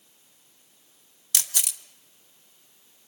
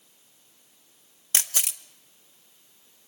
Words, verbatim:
(no speech)